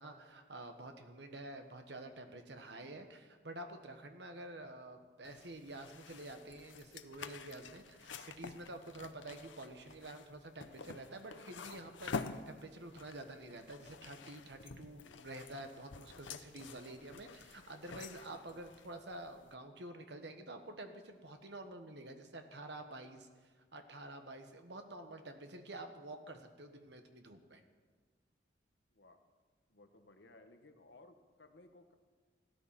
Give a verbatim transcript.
हाँ, बहुत ह्यूमिड है, बहुत ज़्यादा टेम्परेचर हाई है। बट आप उत्तराखंड में अगर ऐसे एरियाज़ में चले जाते हैं जैसे रूरल एरियाज़ में, सिटीज़ में तो आपको थोड़ा पता है कि पॉल्यूशन के कारण थोड़ा सा टेम्परेचर रहता है, बट फिर भी यहाँ पर टेम्परेचर उतना ज़्यादा नहीं रहता, जैसे थर्टी थर्टी टू रहता है बहुत मुश्किल से सिटीज़ वाले एरिया में। अदरवाइज़ आप अगर थोड़ा सा गाँव की ओर निकल जाएंगे तो आपको टेम्परेचर बहुत ही नॉर्मल मिलेगा, जैसे अट्ठारह बाईस अट्ठारह बाईस बहुत नॉर्मल टेम्परेचर कि आप वॉक कर सकते हो दिन में इतनी धूप में। वाह, वो तो बढ़िया है, लेकिन और करने को